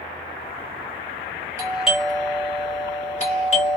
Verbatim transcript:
(no speech)